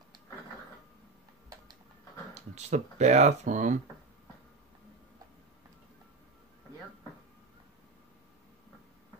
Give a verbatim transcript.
It's the bathroom. Yep.